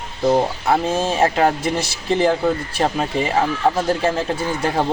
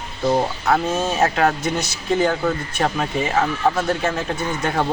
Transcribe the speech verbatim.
তো আমি একটা জিনিস ক্লিয়ার করে দিচ্ছি আপনাকে, আপনাদেরকে আমি একটা জিনিস দেখাবো।